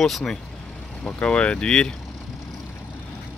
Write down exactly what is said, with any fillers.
Боковая дверь.